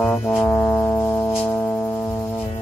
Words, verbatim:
(no speech)